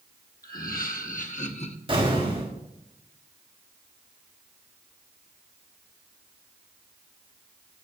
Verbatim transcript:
(no speech)